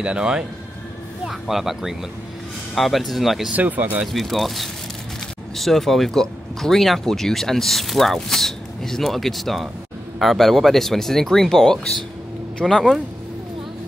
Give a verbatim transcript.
Then, alright? Yeah. I'll have that green one. Arabella doesn't like it. So far, guys, we've got... So far, we've got green apple juice and sprouts. This is not a good start. Arabella, what about this one? This is in green box. Do you want that one?